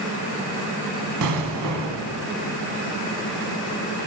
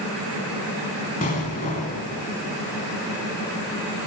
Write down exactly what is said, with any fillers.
(no speech)